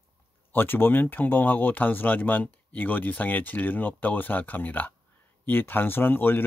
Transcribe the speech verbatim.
어찌 보면 평범하고 단순하지만 이것 이상의 진리는 없다고 생각합니다. 이 단순한 원리를